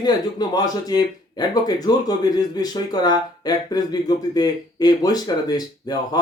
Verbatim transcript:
Senior যুগ্ম মহাসচিব advocate Zahur কবির রিজভির সই করা এক প্রেস বিজ্ঞপ্তিতে এই বহিষ্কারাদেশ দেওয়া হয়।